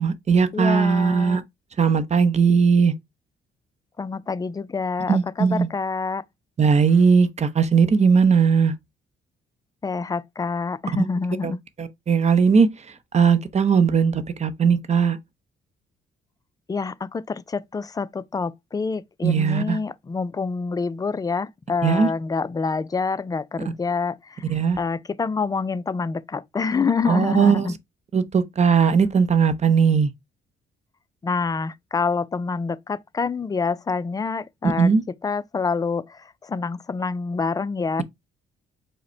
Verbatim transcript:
Oh, iya, Kak. Iya. Selamat pagi. Selamat pagi juga. Apa kabar, Mhm. Kak? Baik, Kakak sendiri gimana? Sehat, Kak. Oke oke oke. Kali ini, eee, kita ngobrolin topik apa nih, Kak? Ya, aku tercetus satu topik. Ini Iya mumpung libur ya, iya, eee, nggak belajar, nggak heeh, kerja, iya. eee, kita ngomongin teman dekat. Oh, seru tuh, Kak. Ini tentang apa nih? Nah, kalau teman dekat kan biasanya, eee, Mhm. kita selalu senang-senang bareng ya.